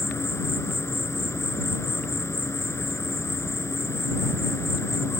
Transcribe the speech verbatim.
(no speech)